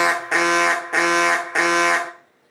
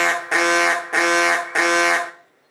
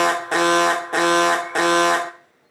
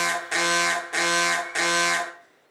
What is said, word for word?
(no speech)